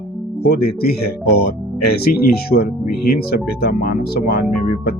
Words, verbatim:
खो देती है और ऐसी ईश्वर विहीन सभ्यता मानव समाज में विपत्ति